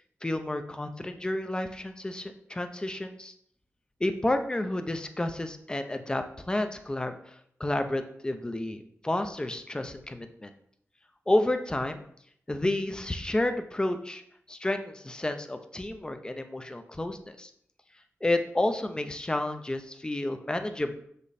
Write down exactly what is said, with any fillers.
feel more confident during life transition transitions. A partner who discusses and adapt plans collab- collaboratively fosters trust and commitment. Over time, this shared approach strengthens the sense of teamwork and emotional closeness. It also makes challenges feel manageable